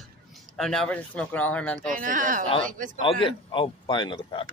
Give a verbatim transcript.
Oh, now we're just smoking all her menthol cigarettes. I'll, like, I'll get. I'll buy another pack.